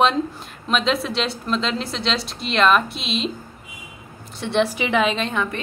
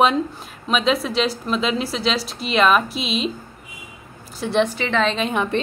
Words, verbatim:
one mother suggest mother ने suggest किया कि सजेस्टेड आएगा यहाँ पे